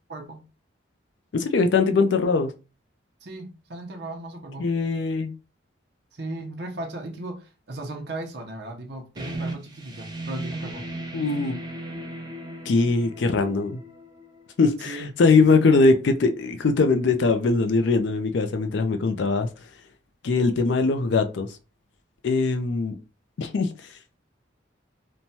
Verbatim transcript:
cuerpo. ¿En serio? Están tipo enterrados. Sí, están enterrados más su cuerpo. ¿Qué? Sí, re facha. Y tipo, o sea, son cabezones, ¿verdad? Tipo, tienen brazos chiquititos, pero tienen cuerpo. Uh, qué, qué random. ¿Sabes? Y me acordé que te, justamente estaba pensando y riendo en mi cabeza mientras me contabas que el tema de los gatos. em,